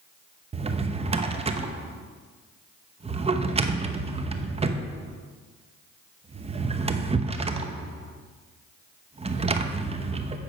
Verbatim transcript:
(no speech)